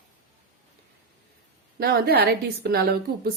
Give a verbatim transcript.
நான் வந்து அரை டீஸ்பூன் அளவுக்கு உப்பு